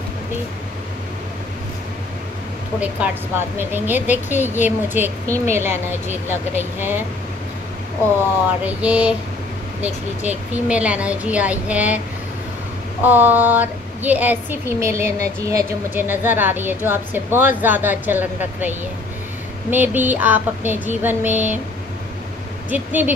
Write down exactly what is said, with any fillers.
थोड़े कार्ड्स बाद में लेंगे। देखिए ये मुझे एक फीमेल एनर्जी लग रही है, और ये देख लीजिए एक फीमेल एनर्जी आई है, और ये ऐसी फीमेल एनर्जी है जो मुझे नज़र आ रही है जो आपसे बहुत ज़्यादा जलन रख रही है। मे बी आप अपने जीवन में जितनी भी